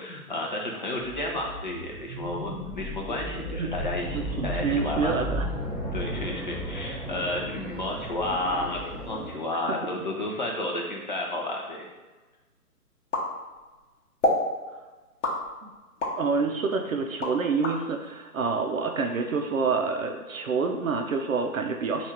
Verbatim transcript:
呃，但是朋友之间嘛，所以也没什么没什么关系，就是大家一起大家一起玩玩。对对对，呃，这个羽毛球啊、乒乓球啊，都都都算是我的兴趣爱好吧，对。呃，说到这个球类，因为是呃，我感觉就是说球嘛，就是说我感觉比较喜